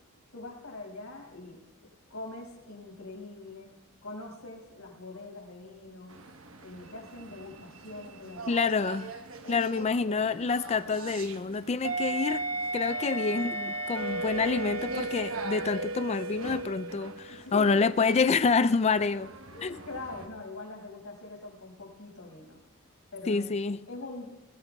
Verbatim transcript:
Tú vas para allá y comes increíble, conoces las bodegas de vino, y te hacen degustaciones. Claro, claro, me imagino las catas de vino. Uno tiene que ir, creo que bien, con buen alimento, porque de tanto tomar vino de pronto a uno le puede llegar a dar un mareo. Claro, no, igual las degustaciones son con poquito vino, pero Sí, es, sí. es un